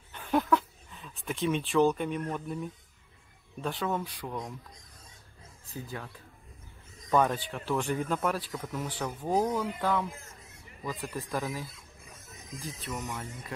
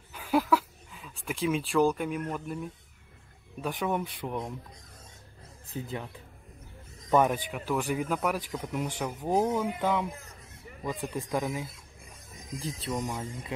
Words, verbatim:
С такими челками модными. Да шо вам, шо вам. Сидят. Парочка, тоже видно парочка, потому что вон там, вот с этой стороны, дитё маленькое.